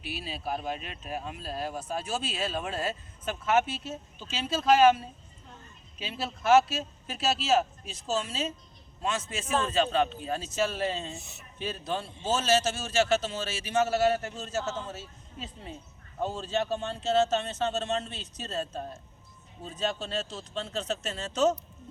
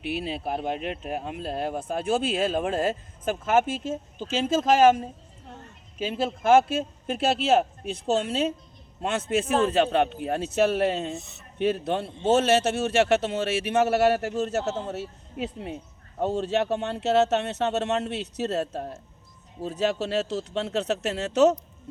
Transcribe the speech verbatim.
Protein है, carbohydrate है, अम्ल है, वसा जो भी है, लवण है, सब खा पी के तो केमिकल खाया हमने, केमिकल खा के फिर क्या किया, इसको हमने मांसपेशी ऊर्जा प्राप्त किया, यानी चल रहे हैं, फिर धन बोल रहे हैं तभी ऊर्जा खत्म हो रही है, दिमाग लगा रहे हैं तभी ऊर्जा खत्म हो रही है इसमें। और ऊर्जा का मान क्या रहता है, हमेशा ब्रह्मांड भी स्थिर रहता है। ऊर्जा को न तो उत्पन्न कर सकते हैं न तो